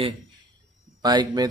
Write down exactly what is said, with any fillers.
bike में